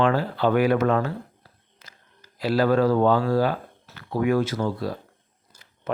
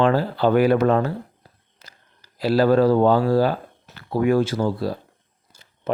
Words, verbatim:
ആണ്, അവൈലബിൾ ആണ്. എല്ലാവരും അത് വാങ്ങുക, ഉപയോഗിച്ച് നോക്കുക.